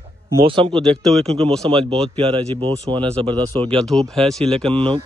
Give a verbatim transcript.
मौसम को देखते हुए, क्योंकि मौसम आज बहुत प्यारा है जी, बहुत सुहाना ज़बरदस्त हो गया। धूप है सी लेकिन